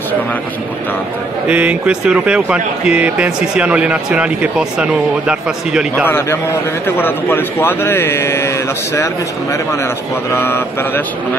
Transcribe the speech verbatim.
secondo me è la cosa importante. E in questo europeo quanti pensi siano le nazionali che possano dar fastidio all'Italia? Guarda, abbiamo ovviamente guardato un po' le squadre e la Serbia secondo me rimane la squadra per adesso secondo me